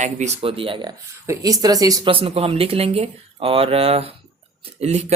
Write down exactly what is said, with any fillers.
भी इसको दिया गया। तो इस तरह से इस प्रश्न को हम लिख लेंगे और लिख